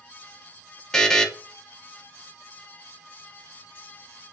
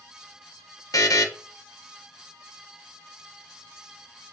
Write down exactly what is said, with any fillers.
(no speech)